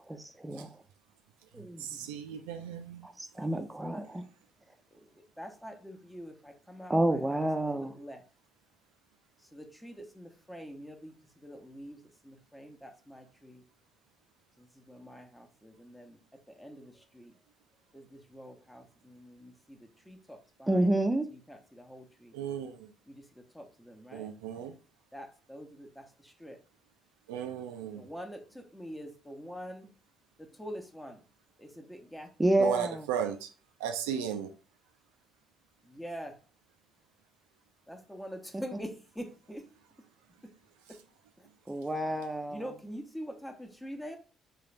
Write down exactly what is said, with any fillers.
Pelvis here. See them. Stomach growing. That's like the view if I come out. Oh, wow. Left. So the tree that's in the frame, you know, you can see the little leaves that's in the frame. That's my tree. So this is where my house is. And then at the end of the street, there's this row of houses, and then you see the treetops behind mm-hmm. it, so you can't see the whole tree. Mm. You just see the tops of them, right? Mm-hmm. That's those are the, that's the strip. Mm. The one that took me is the one, the tallest one. It's a bit gappy. Yeah. The one at the front. I see him. Yeah. That's the one that took me. Wow. You know, can you see what type of tree they are?